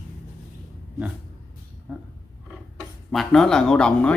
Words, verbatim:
nè. Mặt nó là ngô đồng nó